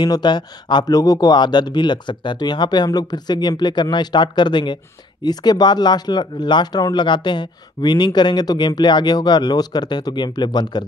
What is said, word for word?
होता है, आप लोगों को आदत भी लग सकता है। तो यहाँ पे हम लोग फिर से गेम प्ले करना स्टार्ट कर देंगे। इसके बाद लास्ट लास्ट राउंड लगाते हैं, विनिंग करेंगे तो गेम प्ले आगे होगा, लॉस करते हैं तो गेम प्ले बंद कर